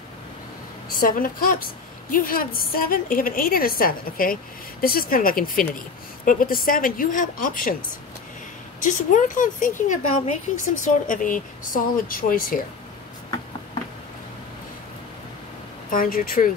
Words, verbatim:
Seven of Cups. You have seven, you have an eight and a seven, okay? This is kind of like infinity. But with the seven, you have options. Just work on thinking about making some sort of a solid choice here. Find your truth.